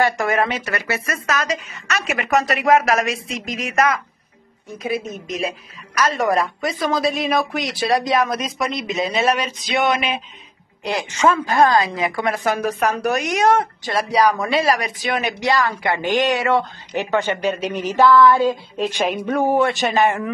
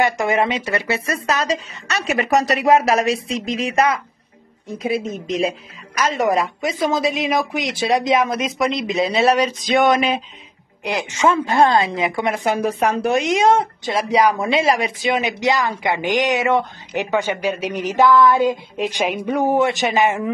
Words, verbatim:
perfetto veramente per quest'estate, anche per quanto riguarda la vestibilità, incredibile. Allora, questo modellino qui ce l'abbiamo disponibile nella versione eh, champagne, come lo sto indossando io, ce l'abbiamo nella versione bianca, nero, e poi c'è verde militare, e c'è in blu, e c'è